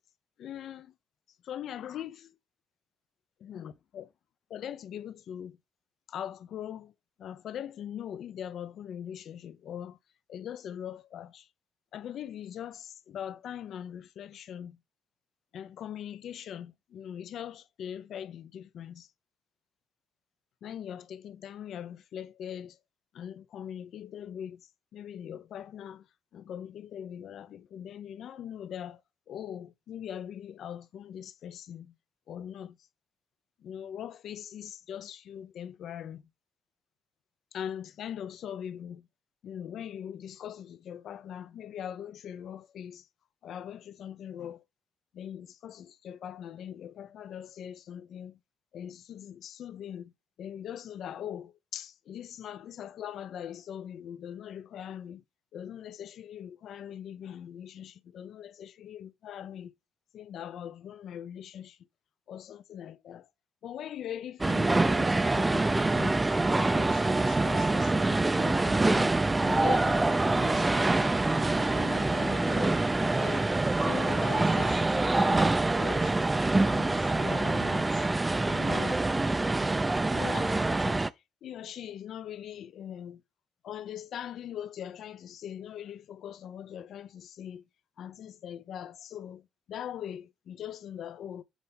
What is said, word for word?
Mm, for me, I believe hmm, for for them to be able to outgrow, uh, for them to know if they have outgrown a relationship or it's just a rough patch. I believe it's just about time and reflection and communication. You know, it helps clarify the difference when you have taken time, when you have reflected and communicated with maybe your partner and communicated with other people, then you now know that, oh, maybe I've really outgrown this person or not. You know, rough faces just feel temporary and kind of solvable. You know, when you discuss it with your partner, maybe you're going through a rough phase or you're going through something rough, then you discuss it with your partner, then your partner just says something and soothing, soothing. Then you just know that, oh, this man, this particular matter is solvable, does not require me, does not necessarily require me leaving the relationship, it does not necessarily require me saying that I've outgrown my relationship or something like that. But when you already he or she is not really um, understanding what you are trying to say, not really focused on what you are trying to say, and things like that. So that way, you just know that, oh,